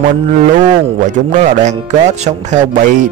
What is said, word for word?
minh luôn, và chúng rất là đoàn kết, sống theo bầy